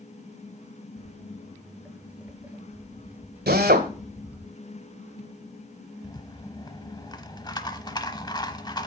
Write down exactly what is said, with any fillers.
(no speech)